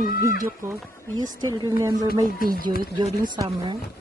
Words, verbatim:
Video ko, you still remember my video during summer?